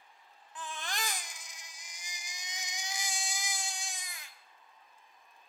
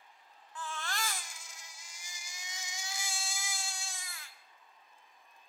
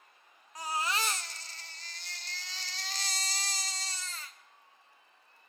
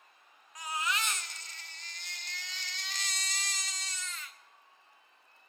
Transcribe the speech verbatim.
(no speech)